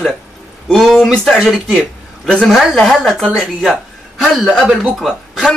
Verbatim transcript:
ومستعجل كتير، ولازم هلا هلا تصلح لي اياه، هلا قبل بكره.